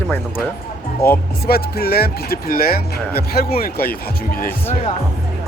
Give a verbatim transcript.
만 있는 거예요? 어, 스마트 필름, 비트 필름, 네. 팔공일까지 다 준비되어 있어요.